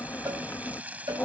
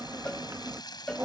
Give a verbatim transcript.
(no speech)